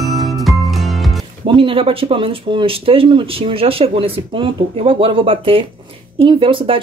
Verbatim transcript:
Bom, menina, já bati pelo menos por uns três minutinhos, já chegou nesse ponto. Eu agora vou bater em velocidade